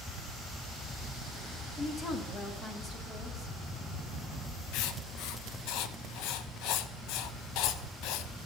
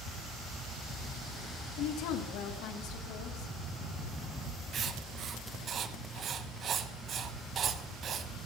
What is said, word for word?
Can you tell me where I'll find Mister Claus?